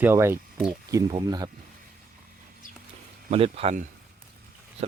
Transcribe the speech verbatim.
ที่เอาไว้ปลูกกินผมนะครับเมล็ดพันธุ์